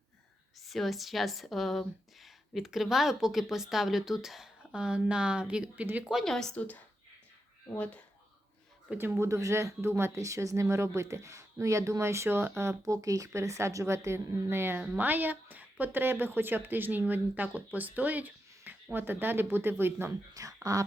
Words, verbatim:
Все, зараз відкриваю, поки поставлю тут на підвіконня, ось тут. От. Потім буду вже думати, що з ними робити. Ну, я думаю, що поки їх пересаджувати немає потреби, хоча б тиждень вони так от постоять. От, а далі буде видно. А